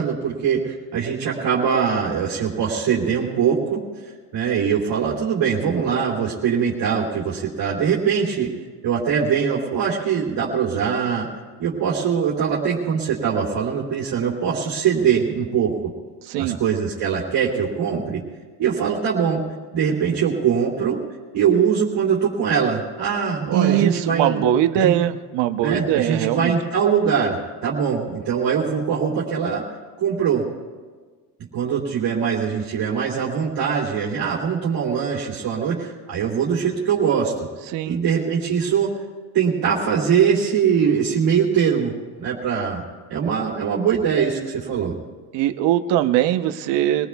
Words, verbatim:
porque a gente acaba, assim, eu posso ceder um pouco, né? E eu falo, ah, tudo bem, vamos lá, vou experimentar o que você tá. De repente, eu até venho, eu falo, acho que dá para usar. Eu posso, eu estava até quando você estava falando, pensando, eu posso ceder um pouco Sim. as coisas que ela quer que eu compre. E eu falo, tá bom, de repente eu compro e eu uso quando eu tô com ela. Ah, olha, a gente Isso, vai, uma boa ideia, uma boa né? A ideia, gente vai em realmente. tal lugar, tá bom. Então aí eu vou com a roupa que ela comprou. E quando eu tiver mais, a gente tiver mais à vontade, a gente, ah, vamos tomar um lanche só à noite, aí eu vou do jeito que eu gosto. E Sim, de repente isso tentar fazer esse, esse meio termo, né? Pra, é uma, é uma boa ideia isso que você falou. e ou também você